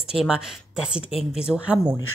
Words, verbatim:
Thema, das sieht irgendwie so harmonisch